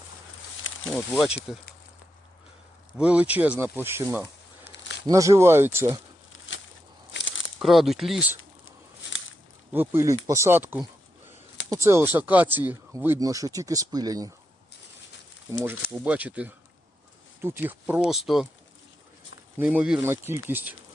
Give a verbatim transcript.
От, бачите, величезна площина. Наживаються, крадуть ліс, випилюють посадку. Оце ось акації, видно, що тільки спиляні. Ви можете побачити, тут їх просто неймовірна кількість.